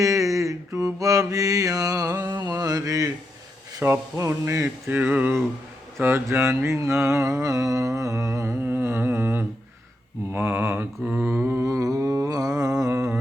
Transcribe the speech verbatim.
ডুবাবি আমারে স্বপ্নেতেও তা জানি না মাগো।